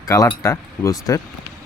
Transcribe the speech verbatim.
কালারটা গোস্তের।